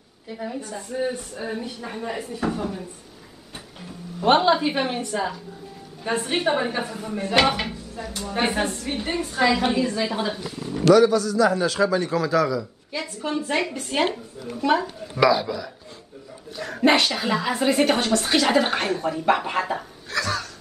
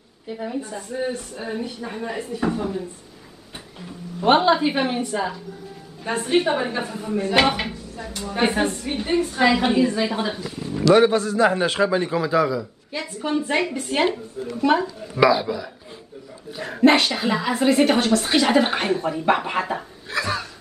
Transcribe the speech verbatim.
Pfefferminze? Das ist äh, nicht, nein, ist nicht Pfefferminz. Wallah Pfefferminze. Das riecht aber nicht nach Pfefferminz. Doch. Das ist wie Dings rein. Leute, was ist Nahna? Schreibt mal in die Kommentare. Jetzt kommt Zeit ein bisschen. Guck mal. Baba. ماشي دخلها أصلا سيدي خوش بس خيش عدم رقعين قولي بابا حتى